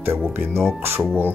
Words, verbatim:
There will be no cruel